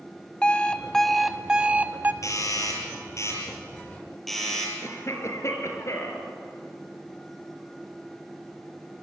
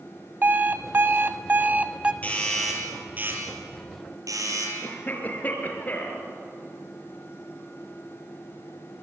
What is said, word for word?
(no speech)